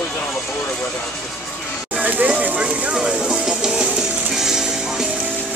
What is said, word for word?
on the border whether I'm just... Hey, Davey, where are you going?